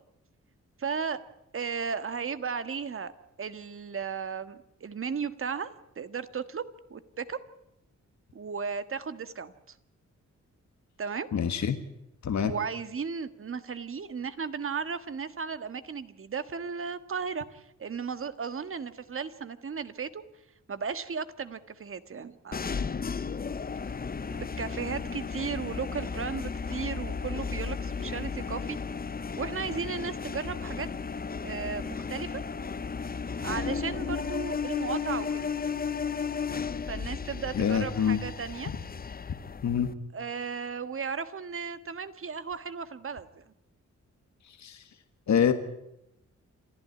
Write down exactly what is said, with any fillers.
فهيبقى عليها ال- آه، المنيو بتاعها، تقدر تطلب وتبيك اب وتاخد ديسكاونت. تمام. ماشي. تمام. وعايزين نخليه ان احنا بنعرف الناس على الاماكن الجديدة في القاهرة، لان ما ظ- اظن ان في خلال السنتين اللي فاتوا ما بقاش فيه اكتر من الكافيهات، يعني كافيهات كتير ولوكال براندز كتير وكله بيقولك سبيشاليتي كوفي، واحنا عايزين الناس تجرب حاجات آه، مختلفة علشان برضو المقاطعة وكده. فالناس تبدأ تجرب حاجة تانية مم. آه، ويعرفوا ان تمام في قهوة حلوة في البلد يعني. آه،